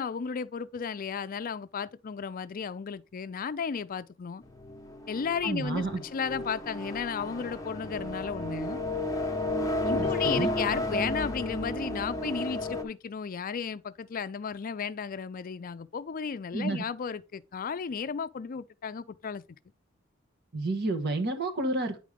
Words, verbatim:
அவங்களுடைய பொறுப்பு தான் இல்லையா? அதனால அவங்க பார்த்துக்கணுங்கிற மாதிரி அவங்களுக்கு, நான் தான் என்னைய பார்த்துக்கணும். எல்லாரும் என்னைய ஆமா. வந்து ஸ்பெஷலா தான் பார்த்தாங்க. ஏன்னா நான் அவங்களோட பொண்ணுங்கிறனால ஒண்ணு. இன்னொன்னு சரி. எனக்கு யாரும் வேணாம் அப்படிங்கிற மாதிரி நான் போய் நீர்வீழ்ச்சியில குளிக்கணும். யாரும் என் பக்கத்துல அந்த மாரிலாம் வேண்டாங்கிற மாதிரி. நாங்க போகும்போது எனக்கு நல்லா ஞாபகம் இருக்கு. காலை நேரமா கொண்டு போய் விட்டுட்டாங்க குற்றாலத்துக்கு. ஐய்யய்யோ! பயங்கரமா குளிரா இருக்கும்.